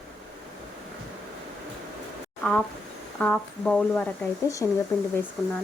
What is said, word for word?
Half half bowl వరకు అయితే శనగపిండి వేసుకున్నాను.